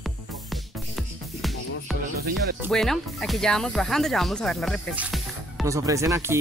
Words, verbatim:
Vamos con los dos señores. Bueno, aquí ya vamos bajando, ya vamos a ver la represa. Nos ofrecen aquí